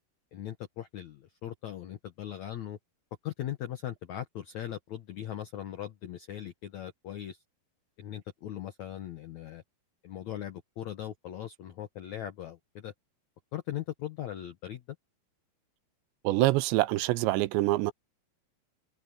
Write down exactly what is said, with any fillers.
إن أنت تروح للشرطة أو إن أنت تبلّغ عنّه، فكّرت إن أنت مثلًا تبعت له رسالة ترُد بيها مثلًا رَد مثالي كده كويس، إن أنت تقول له مثلًا إن الموضوع لعب الكورة ده وخلاص وإن هو كان لعب أو كده، فكّرت إن أنت ترُد على البريد ده؟ والله بُص لأ، مش هاكذب عليك أنا ما ما